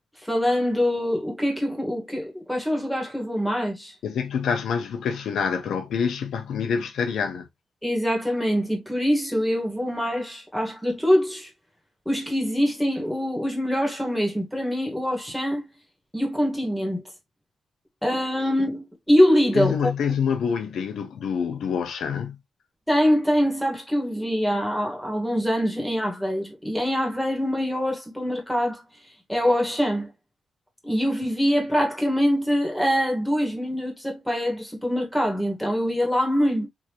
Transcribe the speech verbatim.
Falando o que é que eu, o que, quais são os lugares que eu vou mais? Quer dizer que tu estás mais vocacionada para o peixe e para a comida vegetariana. Exatamente, e por isso eu vou mais, acho que de todos os que existem, o- os melhores são mesmo, para mim, o Auchan e o Continente. Ahm, e o Tens Lidl, uma, tens uma boa ideia do, do, do Auchan? tem, tem, sabes que eu vivi há, há alguns anos em Aveiro, e em Aveiro o maior supermercado é o Auchan. E eu vivia praticamente a dois minutos a pé do supermercado, e então eu ia lá muito.